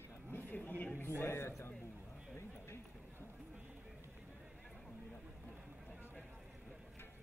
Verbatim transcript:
Mi-février deux mille seize. Ouais, c'est un bout. Hein. Oui, bah oui.